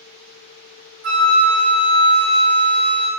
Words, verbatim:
(no speech)